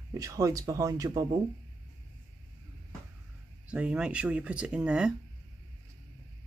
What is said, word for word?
which hides behind your bobble. So you make sure you put it in there.